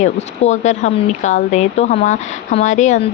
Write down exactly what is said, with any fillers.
उसको अगर हम निकाल दें तो हम हमारे अंदर